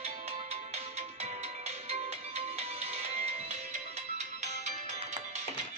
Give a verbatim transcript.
(no speech)